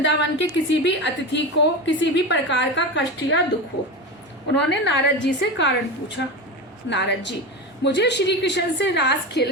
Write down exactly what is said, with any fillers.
वृंदावन के किसी भी अतिथि को किसी भी प्रकार का कष्ट या दुख हो। उन्होंने नारद जी से कारण पूछा। नारद जी, मुझे श्री कृष्ण से रास खेल